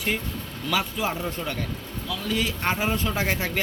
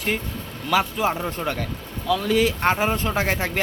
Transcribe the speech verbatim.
মাত্র আঠারোশো টাকায়, অনলি আঠারোশো টাকায় থাকবে